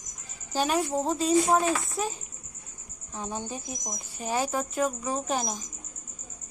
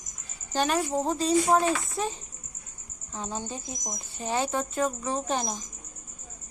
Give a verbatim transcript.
যেন আমি বহুদিন পর এসছি, আনন্দে কি করছে। এই তোর চোখ ব্লু কেন?